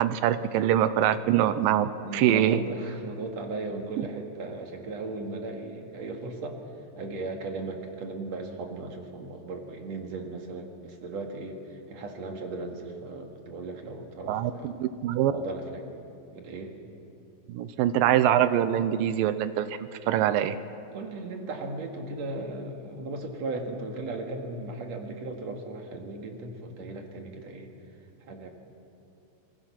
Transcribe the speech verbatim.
محدش عارف يكلمك ولا عارفين نقعد معاهم في ايه. مضغوط عليا من كل حتة، عشان كده أول ما ألاقي أي فرصة أجي أكلمك، أكلم باقي صحابنا أشوفهم أخباركم إيه، ننزل مثلا. بس دلوقتي إيه، يعني حاسس إن أنا مش قادر أنزل، فكنت بقول لك لو تعرف قاعد في البيت معايا. أفضل ألاقي الإيه. مش انت عايز عربي ولا انجليزي ولا انت بتحب تتفرج على ايه؟ قول لي اللي أنت حبيته كده، أنا واثق في رأيك. أنت قلت لي على كام حاجة قبل كده وطلعوا بصراحة حلوين جدا، فقلت أجي لك تاني كده إيه، حاجة